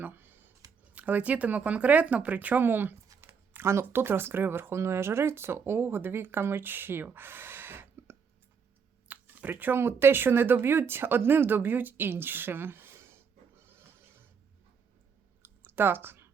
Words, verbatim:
Летітиме конкретно, причому, а ну, тут розкрию Верховну Жрицю, ого, двійка мечів. Причому те, що не доб'ють одним, доб'ють іншим. Так,